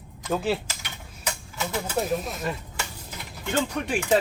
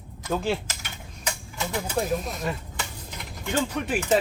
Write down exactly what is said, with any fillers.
여기 여기 볼까 이런 거? 네. 이런 풀도 있다.